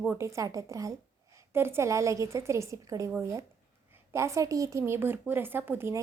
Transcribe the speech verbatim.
बोटे चाटत राहाल. तर चला लगेचच रेसिपीकडे वळूयात. त्यासाठी इथे मी भरपूर असा पुदिना